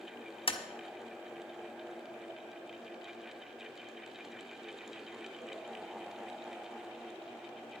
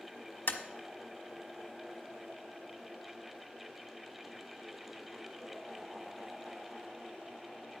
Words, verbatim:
(no speech)